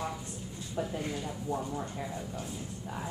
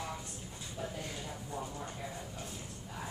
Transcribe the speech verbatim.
but then you have one more arrow going into that.